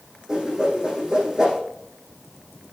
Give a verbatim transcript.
(no speech)